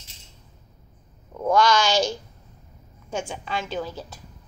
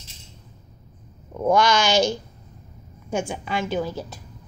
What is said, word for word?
Why? Because I'm doing it.